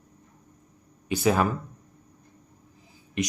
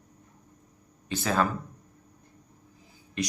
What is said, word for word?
इसे हम